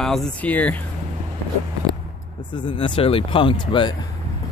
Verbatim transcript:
Miles is here. This isn't necessarily punked, but